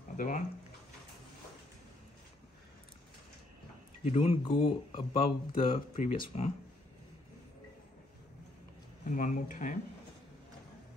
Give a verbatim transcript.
Other one. You don't go above the previous one. And one more time.